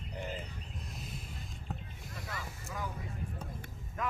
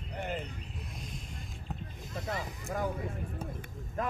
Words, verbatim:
Така, браво, Крисин.